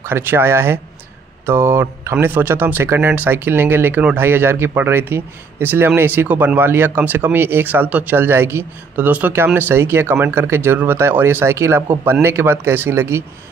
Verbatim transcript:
खर्चा आया है। तो हमने सोचा था हम सेकंड हैंड साइकिल लेंगे, लेकिन वो ढाई हज़ार की पड़ रही थी, इसलिए हमने इसी को बनवा लिया। कम से कम ये एक साल तो चल जाएगी। तो दोस्तों क्या हमने सही किया, कमेंट करके ज़रूर बताएं। और ये साइकिल आपको बनने के बाद कैसी लगी